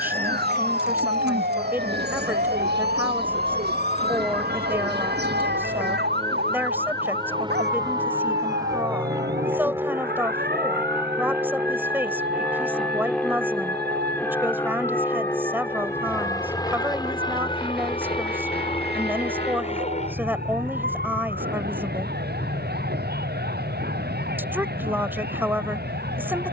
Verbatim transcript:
Machines are sometimes forbidden ever to leave their palaces, or, if they are allowed to do so, their subjects are forbidden to see them abroad. The Sultan of Darfur wraps up his face with a piece of white muslin, which goes round his head several times, covering his mouth and nose first, and then his forehead, so that only his eyes are visible. Strict logic, however, is sympathetic